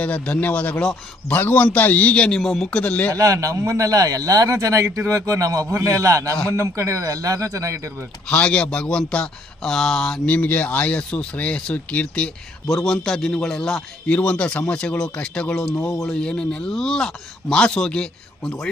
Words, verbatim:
ಧನ್ಯವಾದಗಳು ಭಗವಂತ ಹೀಗೆ ನಿಮ್ಮ ಮುಖದಲ್ಲಿ ಅಲ್ಲ ನಮ್ಮನ್ನೆಲ್ಲ ಎಲ್ಲಾರನ್ನೂ ಚೆನ್ನಾಗಿಟ್ಟಿರ್ಬೇಕು, ನಮ್ಮ ಒಬ್ಬರನ್ನೇ ಎಲ್ಲ ನಮ್ಮನ್ನ ನಂಬ್ಕೊಂಡಿರೋ ಎಲ್ಲಾರನ್ನೂ ಚೆನ್ನಾಗಿಟ್ಟಿರ್ಬೇಕು. ಹಾಗೆ ಭಗವಂತ ನಿಮಗೆ ಆಯಸ್ಸು ಶ್ರೇಯಸ್ಸು ಕೀರ್ತಿ ಬರುವಂಥ ದಿನಗಳೆಲ್ಲ ಇರುವಂಥ ಸಮಸ್ಯೆಗಳು ಕಷ್ಟಗಳು ನೋವುಗಳು ಏನೇನೆಲ್ಲ ಮಾಸೋಗಿ ಒಂದು ಒಳ್ಳೆ